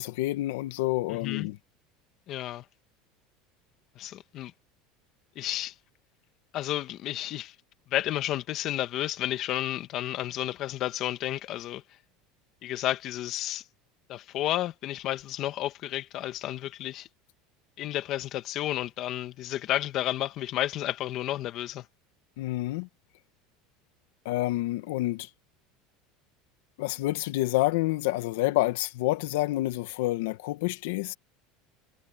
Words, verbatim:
zu reden und so Mhm. und Ja. Also, hm, ich also, ich ich werde immer schon 'n bisschen nervös, wenn ich schon dann an so 'ne Präsentation denke. Also, wie gesagt, dieses davor bin ich meistens noch aufgeregter als dann wirklich in der Präsentation und dann diese Gedanken daran machen mich meistens einfach nur noch nervöser. Mhm. Ähm, und was würdest du dir sagen, se also selber als Worte sagen, wenn du so vor 'ner Gruppe stehst?